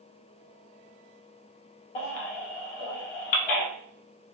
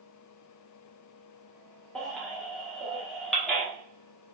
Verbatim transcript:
(no speech)